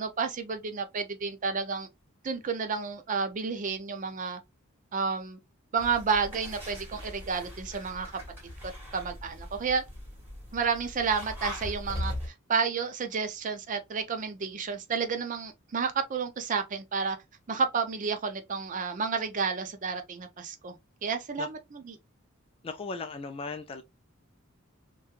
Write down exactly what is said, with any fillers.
'No, possible din na puwede din talagang dun ko na lang, ah, bilhin yung mga, um, mga bagay na puwede kong iregalo din sa mga kapatid ko at kamag-anak ko. Kaya maraming salamat, ah, sa iyong mga payo, suggestions at recommendations. Talaga namang makakatulong 'to sa'kin para makapamili ako nitong, ah, mga regalo sa darating na Pasko. Kaya Na salamat muli. naku, walang anuman tal